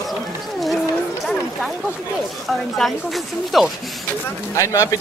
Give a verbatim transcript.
Ymddangos i beth? Ymddangos y symptom? Einmal bitte.